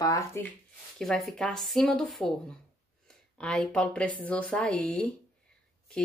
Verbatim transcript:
parte que vai ficar acima do forno. Aí Paulo precisou sair, que